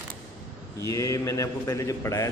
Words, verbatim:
ये मैंने आपको पहले जब पढ़ाया